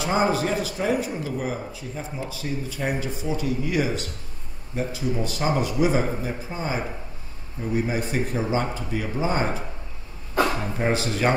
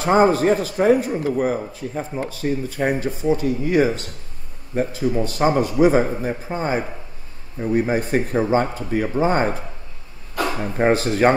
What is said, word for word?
child is yet a stranger in the world. She hath not seen the change of fourteen years, let two more summers wither in their pride, where we may think her ripe to be a bride. And Paris says, young